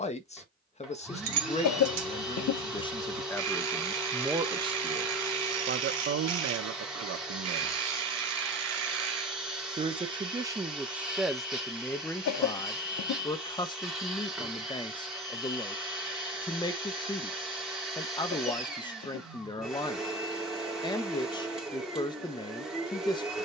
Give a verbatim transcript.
Whites have assisted greatly in rendering the conditions of the Aborigines more obscure by their own manner of corrupting names. There is a tradition which says that the neighboring tribes were accustomed to meet on the banks of the lake to make their treaties, and otherwise to strengthen their alliance, and which refers the name to this person.